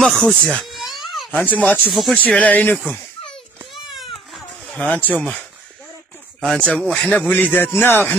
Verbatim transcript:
خوزيا أنتم ما تشوفوا كل شيء على عينكم أنتم أنتم وإحنا بوليداتنا